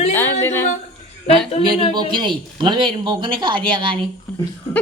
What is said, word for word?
വരുമ്പോക്കിനെ നിങ്ങൾ വരുമ്പോക്കിനെ കാര്യാകാന്